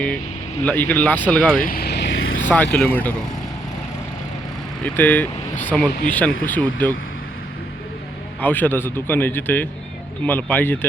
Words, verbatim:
इकडे लासलगाव आहे सहा किलोमीटरवर। इथे समोर ईशान कृषी उद्योग औषधाचं दुकान आहे, जिथे तुम्हाला पाहिजे ते